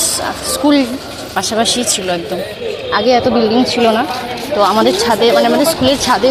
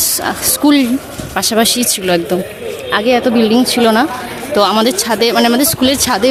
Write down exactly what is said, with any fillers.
School পাশাপাশি ছিল একদম। আগে এত বিল্ডিং ছিল না, তো আমাদের ছাদে মানে আমাদের স্কুলের ছাদে